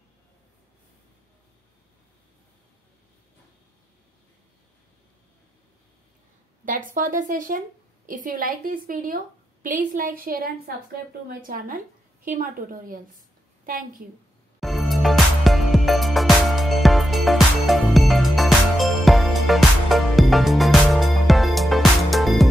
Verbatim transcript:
That's for the session. If you like this video, please like, share and subscribe to my channel Hima Tutorials. Thank you.